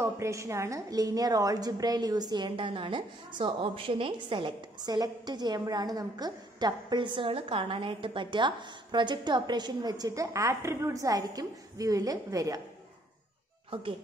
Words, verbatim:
ഓപ്പറേഷനാണ് linear ഓൾജിബ്രയിൽ use ചെയ്യേണ്ടതെന്നാണ്. So option A select. Select ചെയ്യുമ്പോഴാണ് നമുക്ക് ടപ്പിൾസുകൾ കാണാനായിട്ട് പറ്റുക. പ്രൊജക്റ്റ് ഓപ്പറേഷൻ വെച്ചിട്ട് ആട്രിബ്യൂട്ട്സ് ആയിരിക്കും വ്യൂവിൽ വരിക. ഓക്കെ.